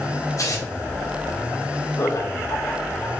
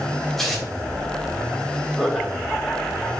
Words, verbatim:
Good.